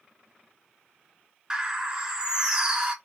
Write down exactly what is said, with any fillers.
(no speech)